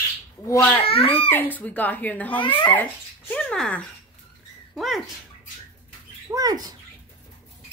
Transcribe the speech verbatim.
what new things we got here in the homestead. Gemma, what? What?